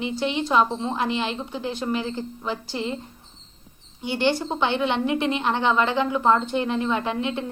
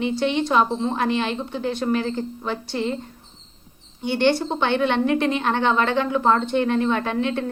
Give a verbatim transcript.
నీ చెయ్యి చాపుము అని ఐగుప్తు దేశం మీదకి వచ్చి ఈ దేశపు పైరులన్నిటినీ అనగా వడగండ్లు పాడు చేయనని వాటన్నిటిని